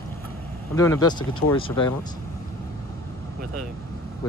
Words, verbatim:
I'm doing investigatory surveillance. With who?